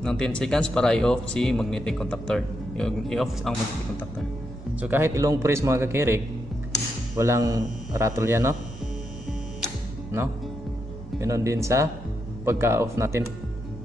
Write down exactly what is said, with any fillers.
ng ten seconds para i-off si magnetic contactor. I-off ang magnetic contactor. So kahit ilong press mga kakirik, walang rattle yan, no? No? Ganon din sa pagka-off natin.